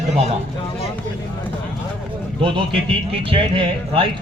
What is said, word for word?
बाबा दो दो के तीन की चेन है राइट